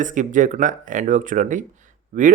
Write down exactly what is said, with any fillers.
Skip చేయకుండా end వరకు చూడండి. వీడియో